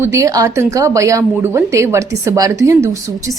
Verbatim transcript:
ಯಾವುದೇ ಆತಂಕ ಭಯ ಮೂಡುವಂತೆ ವರ್ತಿಸಬಾರದು ಎಂದು ಸೂಚಿಸಿದರು.